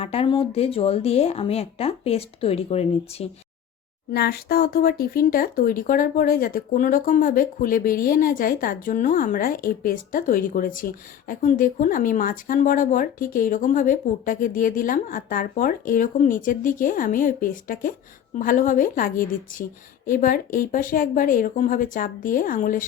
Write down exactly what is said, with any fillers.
আটার মধ্যে জল দিয়ে আমি একটা পেস্ট তৈরি করে নিচ্ছি। নাস্তা অথবা টিফিনটা তৈরি করার পরে যাতে কোনো রকমভাবে খুলে বেরিয়ে না যায় তার জন্য আমরা এই পেস্টটা তৈরি করেছি। এখন দেখুন আমি মাঝখান বরাবর ঠিক এই রকমভাবে পুরটাকে দিয়ে দিলাম আর তারপর এইরকম নিচের দিকে আমি ওই পেস্টটাকে ভালোভাবে লাগিয়ে দিচ্ছি। এবার এই পাশে একবার এরকমভাবে চাপ দিয়ে আঙুলের